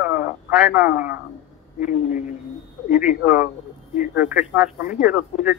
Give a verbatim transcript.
ఆయన ఈ ఇది కృష్ణాష్టమికి ఏదో పూజ